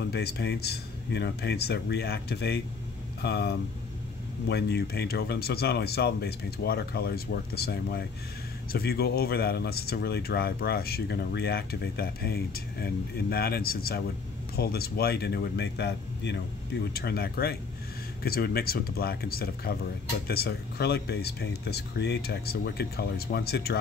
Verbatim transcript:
based paints, you know, paints that reactivate um, when you paint over them. So it's not only solvent-based paints, watercolors work the same way. So if you go over that, unless it's a really dry brush, you're going to reactivate that paint. And in that instance, I would pull this white and it would make that, you know, it would turn that gray because it would mix with the black instead of cover it. But this acrylic-based paint, this Createx, the Wicked colors, once it dries,